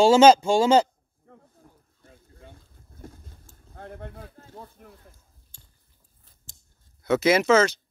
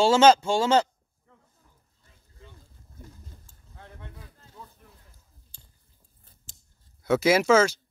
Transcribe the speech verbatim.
Pull him up, pull him up. Hook in first.